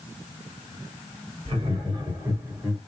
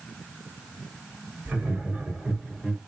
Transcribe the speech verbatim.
(no speech)